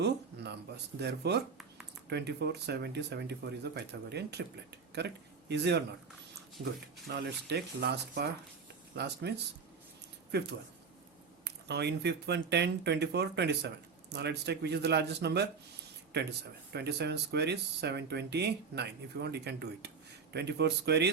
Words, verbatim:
two numbers. Therefore, twenty-four, seventy, seventy-four is a Pythagorean triplet. Correct? Easy or not? Good. Now let's take last part. Last means fifth one. Now in fifth one, ten, twenty-four, twenty-seven. Now let's take which is the largest number? twenty-seven. twenty-seven square is seven hundred twenty-nine. If you want, you can do it. twenty-four square is